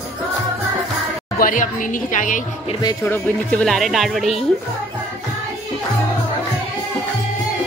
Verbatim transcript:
गौरी अपनी नहीं खिंचा गई, फिर छोड़ो नीचे बुला रहे, डांट पड़ेगी।